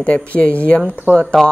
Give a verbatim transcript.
để phía diêm thưa to